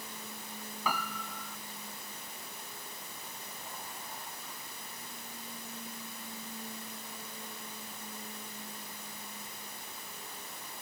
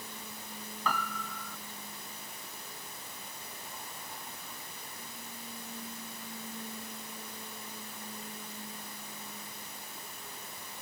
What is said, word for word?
(no speech)